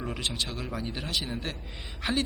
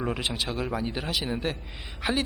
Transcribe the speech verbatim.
롤러를 장착을 많이들 하시는데 할리